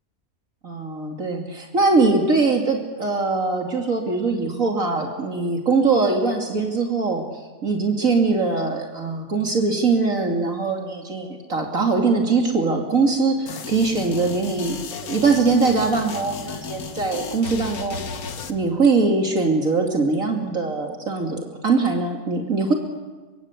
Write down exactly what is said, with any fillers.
哦，对。那你对这呃，就说比如说以后哈，你工作一段时间之后，你已经建立了呃公司的信任，然后你已经打打好一定的基础了，公司可以选择给你一段时间在家办公，一段时间在公司办公，你会选择怎么样的这样子安排呢？你你会